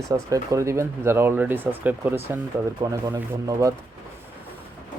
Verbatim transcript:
Subscribe করে দিবেন। যারা অলরেডি সাবস্ক্রাইব করেছেন তাদেরকে অনেক অনেক ধন্যবাদ।